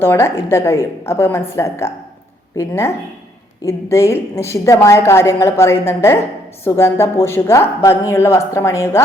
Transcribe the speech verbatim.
ത്തോടെ ഇദ്ദ കഴിയും. അപ്പോൾ മനസ്സിലാക്കുക. പിന്നെ ഇദ്ദയിൽ നിഷിദ്ധമായ കാര്യങ്ങൾ പറയുന്നുണ്ട്. സുഗന്ധ പൂശുക, ഭംഗിയുള്ള വസ്ത്രം അണിയുക,